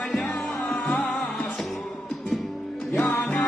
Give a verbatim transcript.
Palhaço,